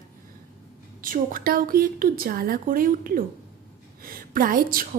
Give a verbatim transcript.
চোখটাও কি একটু জ্বালা করে উঠল। প্রায় ছ